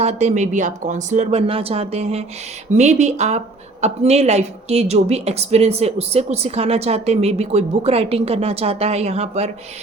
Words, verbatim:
चाहते हैं, may be आप काउंसलर बनना चाहते हैं, मे बी आप अपने लाइफ के जो भी एक्सपीरियंस है उससे कुछ सिखाना चाहते हैं, मे बी कोई बुक राइटिंग करना चाहता है यहाँ पर,